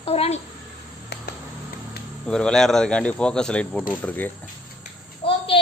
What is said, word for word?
ஒரு ராணி இவர் விளையாடுறதுக்காண்டி focus light போட்டு விட்டுருக்கு.